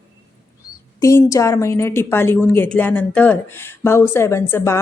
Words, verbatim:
तीन चार महिने टिपा लिहून घेतल्यानंतर भाऊसाहेबांचं बाळ